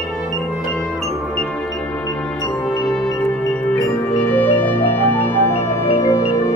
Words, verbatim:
(no speech)